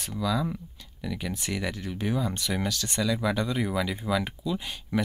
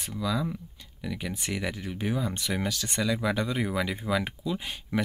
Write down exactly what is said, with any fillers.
warm, then you can see that it will be warm. So you must select whatever you want. If you want cool, you must